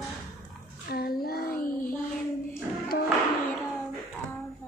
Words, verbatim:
Alaihi